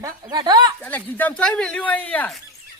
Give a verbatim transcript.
ગાડો ચાલે ગીતામ ચોઈ મેલ્યું હોય યાર